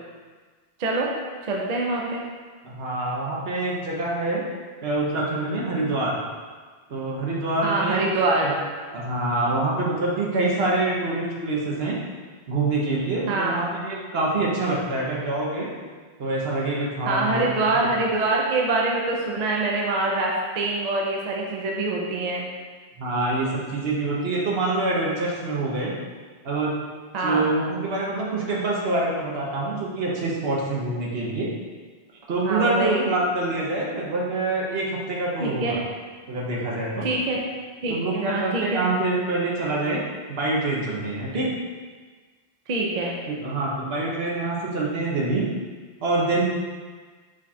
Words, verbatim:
चलो चलते हैं वहां पे। हाँ, वहाँ पे एक जगह है अ, उत्तराखंड में, हरिद्वार। तो हरिद्वार हाँ में, हरिद्वार। हाँ वहाँ पे मतलब कि कई सारे टूरिस्ट प्लेसेस हैं घूमने के लिए, तो वहाँ हाँ पे काफी अच्छा लगता है। अगर जाओगे तो ऐसा लगेगा कि हाँ हाँ हम घूम हरिद्वार, रहे हैं। हरिद्वार के बारे में तो सुना है मैंने, वहाँ राफ्टिंग और ये सारी चीजें भी होती हैं। हाँ, ये सब चीजें भी होती है, तो मान लो एडवेंचर्स में हो गए। अब जो हाँ वहाँ के बारे में बताऊँ, कुछ टेम्पल्स के बारे में बताता हूँ जो कि अच्छे स्पॉट्स हैं घूमने के लिए। तो हाँ पूरा टूर बताइए। प्लान कर लिया जाए, लगभग एक हफ्ते का टूर ठीक है। होगा अगर देखा जाए तो। ठीक है। तो हम ठीक लोग है, क्या हाँ करते ठीक हैं, है। हम फिर पहले चला जाए, बाई ट्रेन चलते हैं, ठीक। ठीक है। हाँ, तो बाई ट्रेन यहाँ से चलते हैं दिल्ली, और देन